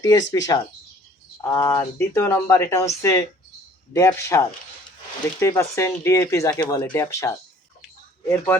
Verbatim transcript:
TSP সার। আর দ্বিতীয় number এটা হচ্ছে ড্যাপ সার, দেখতেই পাচ্ছেন ডিএপি যাকে বলে ড্যাপ সার। এরপর